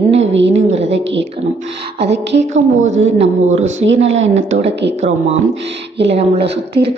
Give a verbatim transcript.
என்ன வேணுங்கிறத கேட்கணும். அதை கேட்கும்போது நம்ம ஒரு சுயநல எண்ணத்தோடு கேட்குறோமா, இல்லை நம்மளை சுற்றி இருக்க